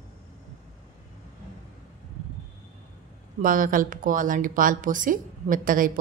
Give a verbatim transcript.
బాగా కలుపుకోవాలండి, పాలు పోసి మెత్తగా అయిపోతుంది.